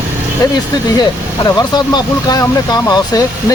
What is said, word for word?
એવી સ્થિતિ છે અને વરસાદમાં પુલ કાંઈ અમને કામ આવશે નહીં.